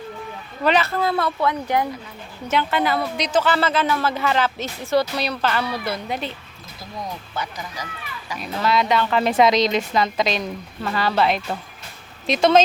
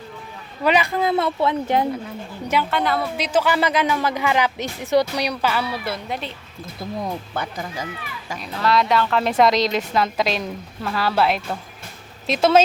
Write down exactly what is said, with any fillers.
Wala ka nga maupuan dyan. Diyan ka na. Dito ka mag, ano, magharap. Isuot mo yung paa mo doon. Dali. Gusto mo paatras ang tangin. Madaan kami sa release ng train. Mahaba ito. Dito mo